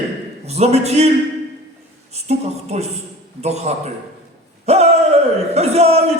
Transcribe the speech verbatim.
В заметіль стука хтось до хати. Ей, хазяїн!